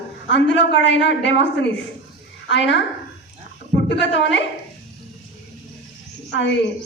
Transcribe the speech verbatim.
అందులో కూడా ఆయన డెమోస్తనీస్ ఆయన పుట్టుకతోనే అది